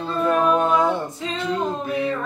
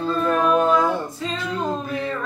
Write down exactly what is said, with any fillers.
the world to be